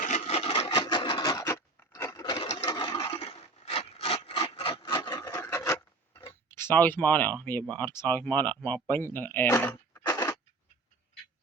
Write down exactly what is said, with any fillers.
ខ្សោយថ្មនេះវាអត់ខ្សោយថ្មដាក់ថ្មពេញនឹងអែម